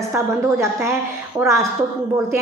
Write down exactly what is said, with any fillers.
रास्ता बंद हो जाता है और आज तो बोलते हैं